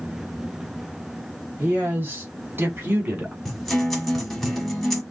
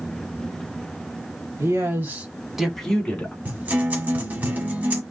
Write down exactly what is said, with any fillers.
He has deputed us.